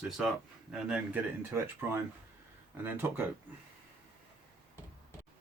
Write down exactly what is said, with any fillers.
this up and then get it into etch prime and then top coat.